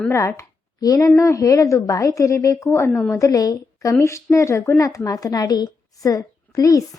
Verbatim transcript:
ಸಾಮ್ರಾಟ್ ಏನನ್ನೋ ಹೇಳಲು ಬಾಯಿ ತೆರಿಬೇಕು ಅನ್ನೋ ಮೊದಲೇ ಕಮಿಷನರ್ ರಘುನಾಥ್ ಮಾತನಾಡಿ, ಸರ್ ಪ್ಲೀಸ್